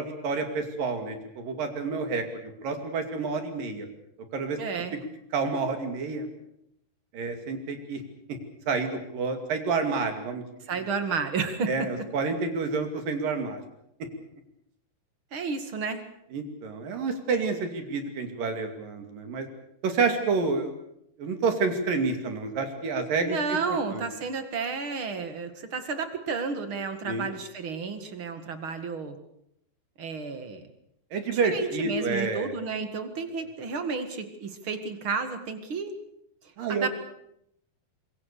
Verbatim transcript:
vitória pessoal, né, tipo, eu vou bater no meu recorde, o próximo vai ser uma hora e meia. Eu quero ver se eu consigo É. ficar uma hora e meia, eh, sem ter que sair do clóset sair do armário, vamos dizer Sai do assim. armário. É, aos quarenta e dois anos eu tô saindo do armário. É isso, né. Então, é uma experiência de vida que a gente vai levando, né, mas você acha que eu eu eu não tô sendo extremista não, mas acho que as regras são Não, tá importantes. sendo até você tá se adaptando, né, a um trabalho Sim. diferente, né, um trabalho, eh, É diferente divertido, mesmo de tudo, é. né, então tem que realmente, isso feito em casa tem que adap Aliás